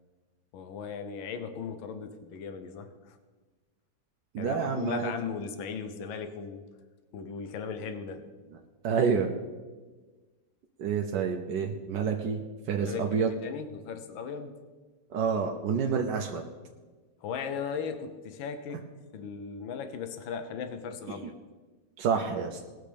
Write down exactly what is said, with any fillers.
وهو يعني عيب اكون متردد في الاجابه دي، صح؟ يعني لا يا عم ولاد عادي. عم والاسماعيلي والزمالك و... والكلام الحلو ده. ايوه. ايه طيب، ايه ملكي فارس ملكي وايه ابيض. تاني؟ الفارس الابيض. اه، والنمر الاسود. هو يعني انا ايه كنت شاكك في الملكي، بس خلا- خلينا في الفارس الابيض. صح يا اسطى.